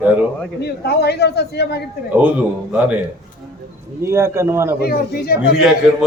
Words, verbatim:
ಯಾರು? ಹೌದು ನಾನೇ. ನಿನಗ್ಯಾಕೆ ಅನುಮಾನ ಬಂದ?